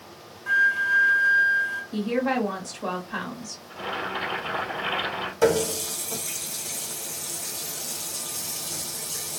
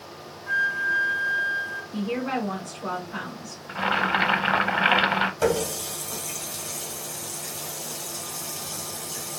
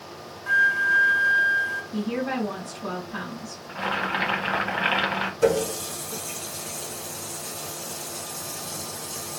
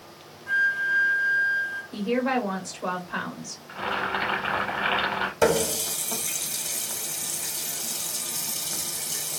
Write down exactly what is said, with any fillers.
He hereby wants twelve pounds.